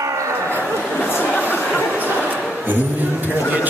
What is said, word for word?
Apparently